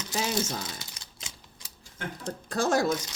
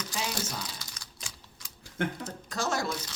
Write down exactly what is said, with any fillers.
bangs on it. The color looks